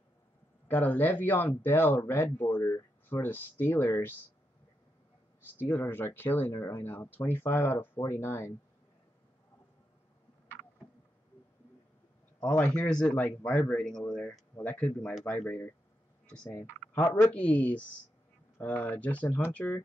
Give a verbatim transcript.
Got a Le'Veon Bell red border for the Steelers. Steelers are killing it right now. twenty-five out of forty-nine. All I hear is it like vibrating over there. Well, that could be my vibrator. Just saying. Hot rookies. Uh, Justin Hunter.